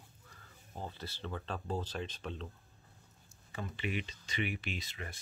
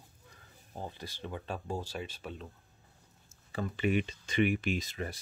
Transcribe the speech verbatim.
of this dupatta, both sides pallu. Complete three piece dress.